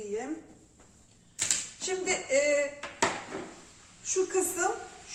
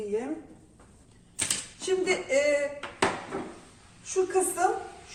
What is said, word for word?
Şimdi e, şu kısım